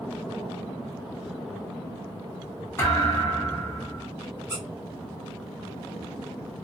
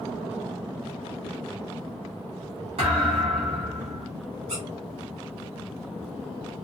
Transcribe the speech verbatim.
(no speech)